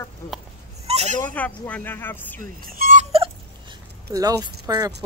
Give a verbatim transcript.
I don't have one, I have three. Love purple.